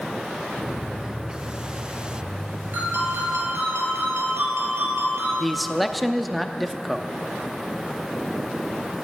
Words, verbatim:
The selection is not difficult.